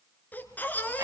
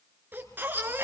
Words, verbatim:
(no speech)